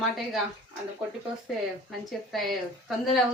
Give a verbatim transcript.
మాట ఇక అందులో కొట్టుకొస్తే మంచిగా ఫ్రై తొందరగా